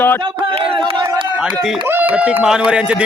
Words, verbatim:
आणि ती प्रत्येक महानवर यांच्या